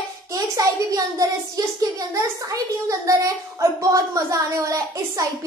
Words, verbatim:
के x I P भी अंदर है, सी एस के भी अंदर है, सारी टीम्स अंदर है और बहुत मजा आने वाला है इस आई पी एल